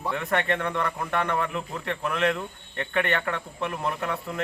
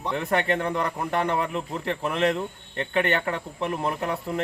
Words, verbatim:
వ్యవసాయ కేంద్రం ద్వారా కొంటా అన్న వాళ్ళు పూర్తిగా కొనలేదు. ఎక్కడి ఎక్కడ కుప్పలు మొలకలు వస్తున్నాయి.